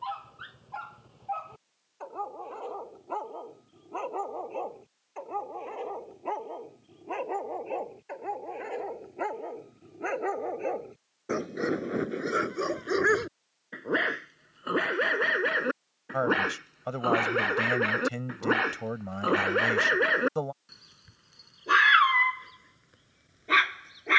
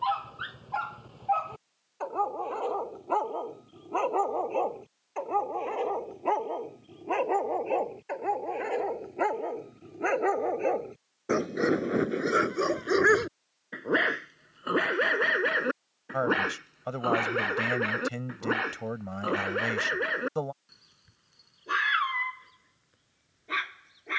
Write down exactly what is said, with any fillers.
Garbage. Otherwise would have damn you tended toward my elevation. The